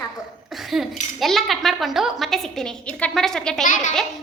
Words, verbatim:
ಸಾಕು ಎಲ್ಲ ಕಟ್ ಮಾಡಿಕೊಂಡು ಮತ್ತೆ ಸಿಗ್ತೀನಿ. ಇದು ಕಟ್ ಮಾಡೋಷ್ಟೊತ್ತಿಗೆ ಟೈಮ್ ಇರುತ್ತೆ.